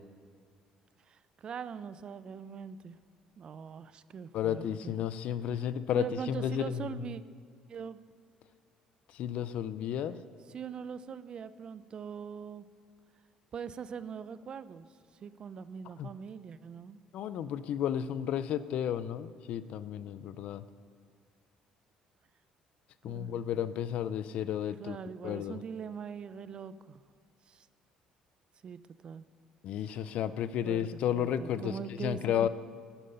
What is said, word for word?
Claro, no sé realmente. No, es que Para ti, si fuerte. no siempre se, para De ti pronto siempre si los se, olvido, si los olvidas, si uno los olvida, de pronto puedes hacer nuevos recuerdos, sí, con la misma familia, ¿no? no, bueno, porque igual es un reseteo, ¿no? Sí, también es verdad. Es como Mm, volver a empezar de cero de tus claro, igual es un recuerdos. dilema ahí re loco. Sí, total. Y eso, o sea, prefieres todos los Porque recuerdos como que se han que se creado.